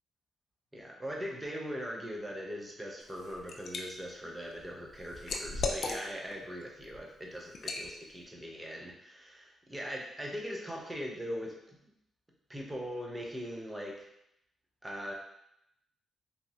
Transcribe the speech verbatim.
Yeah, well, I think they would argue that it is best for her because it is best for them and they're her caretakers. But yeah, I, I agree with you. It doesn't it feels icky to me, and yeah, I, I think it is complicated though with people making like uh,